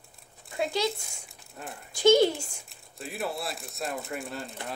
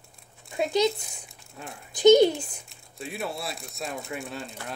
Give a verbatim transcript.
Crickets. All right. Cheese. So you don't like the sour cream and onion, right?